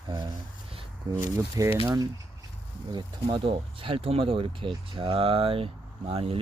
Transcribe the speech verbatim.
아, 그 옆에는 여기 토마토, 찰토마토 이렇게 잘 많이